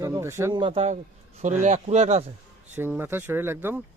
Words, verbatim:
শিং মাথা শরীরে অ্যাকুরেট আছে, শিং মাথা শরীর একদম